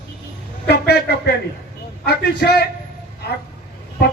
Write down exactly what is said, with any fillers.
टप्प्याटप्प्याने अतिशय